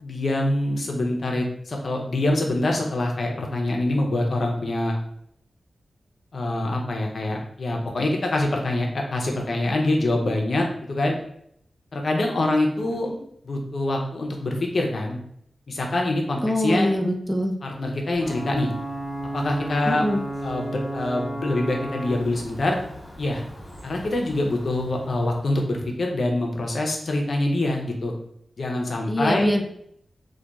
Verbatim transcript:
Diam sebentar it setel diam sebentar setelah kayak pertanyaan ini membuat orang punya eee, apa ya, kayak, ya pokoknya kita kasih pertanya eee, kasih pertanyaan dia jawab banyak gitu kan. Terkadang orang itu butuh waktu untuk berpikir kan. Misalkan ini Oh, konteksnya iya betul. partner kita yang cerita nih, apakah kita, Mhm. eee, ber eee, lebih baik kita diam dulu sebentar? Iya, karena kita juga butuh wa eee, waktu untuk berpikir dan memproses ceritanya dia gitu. Jangan Iya, sampai biar